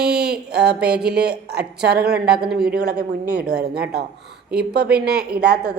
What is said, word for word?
ഈ പേജിൽ അച്ചാറുകൾ ഉണ്ടാക്കുന്ന വീഡിയോകളൊക്കെ മുന്നേ ഇടുമായിരുന്നു കേട്ടോ. ഇപ്പോൾ പിന്നെ ഇടാത്തത്